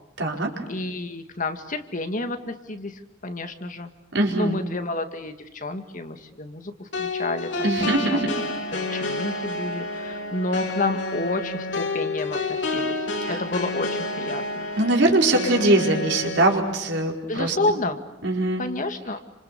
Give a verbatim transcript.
Так. И к нам с терпением относились, конечно же. Ну, мы Мгм. две молодые девчонки, мы себе музыку включали, там какие-то вечеринки были, но к нам очень с терпением относились. Это было очень приятно. Ну, наверно, всё от людей зависит, да, вот, э, просто. Безусловно, Мгм. конечно.